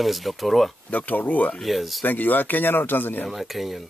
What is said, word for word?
My name is Doctor Rua. Doctor Rua? Yes. Thank you. You are Kenyan or Tanzanian? I'm a Kenyan.